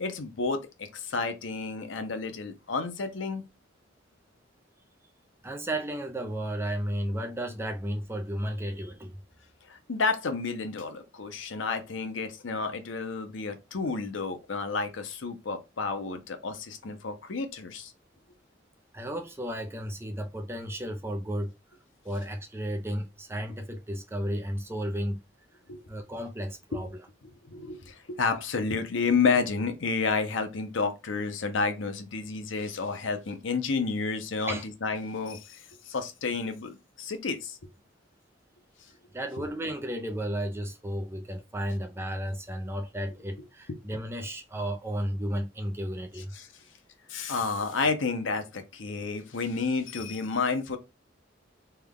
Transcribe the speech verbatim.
It's both exciting and a little unsettling. Unsettling is the word. I mean, what does that mean for human creativity? That's a million dollar question. I think it's uh, it will be a tool though, uh, like a super powered assistant for creators. I hope so. I can see the potential for good, for accelerating scientific discovery and solving a complex problem. Absolutely. Imagine A I helping doctors uh, diagnose diseases or helping engineers uh, design more sustainable cities. That would be incredible. I just hope we can find a balance and not let it diminish our own human integrity. Uh, I think that's the key. We need to be mindful